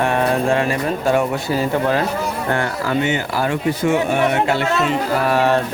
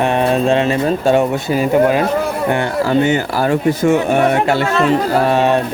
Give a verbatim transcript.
যারা নেবেন তারা অবশ্যই নিতে পারেন। আমি আরও কিছু কালেকশন